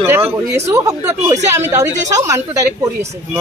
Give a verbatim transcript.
येसु শব্দটো হৈছে আমি দাউৰি যাই চাও মানুহটো ডাইৰেক্ট পৰি আছে।